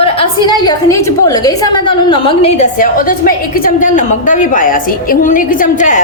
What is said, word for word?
और ਅਸੀਂ ना यखनी च भुल गई सा मैं ਤੁਹਾਨੂੰ नमक नहीं दसिया ਉਹਦੇ ਚ मैं एक चमचा नमक का भी पाया सी ਹੁਣ एक चमचा है